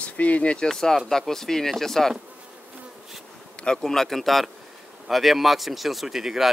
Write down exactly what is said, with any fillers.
să fie necesar, dacă o să fie necesar, acum la cântar avem maxim cinci sute de grame